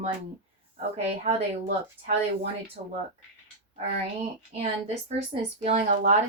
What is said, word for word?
money, okay, how they looked, how they wanted to look, all right? And this person is feeling a lot of